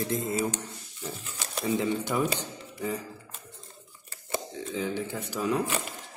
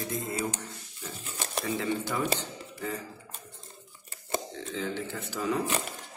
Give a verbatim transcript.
እንግዲህ ይሄው እንደምታዩት ልከፍተው ነው